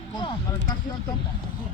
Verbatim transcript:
Kasih yang